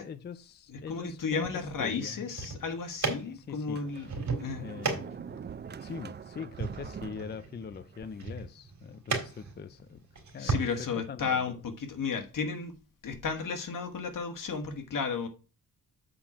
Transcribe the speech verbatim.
Ellos, es como ellos que estudiaban las raíces, algo así. Sí, como sí. El, eh. Eh, sí, sí, creo que sí, era filología en inglés. Entonces, sí, pero eso está un poquito... Mira, tienen, están relacionados con la traducción porque, claro,